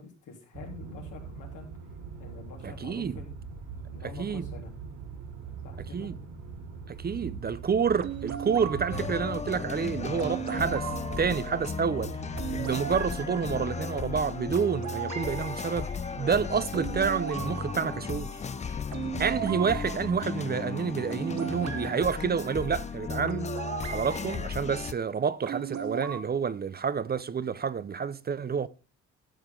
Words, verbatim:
استسهال البشر عامة، لأن البشر اكيد معروف إن هما اكيد قُسَلة، صح كده؟ اكيد اكيد. ده الكور الكور بتاع الفكره اللي انا قلت لك عليه، اللي هو ربط حدث تاني بحدث اول بمجرد صدورهم ورا الاثنين ورا بعض بدون ان يكون بينهم سبب. ده الاصل بتاعه ان المخ بتاعنا كسول. انهي واحد انهي واحد من البني ادمين البدائيين يقول لهم اللي هيقف كده ويقول لهم لا يا جدعان حضراتكم عشان بس ربطتوا الحدث الاولاني اللي هو الحجر ده، السجود للحجر، بالحدث الثاني اللي هو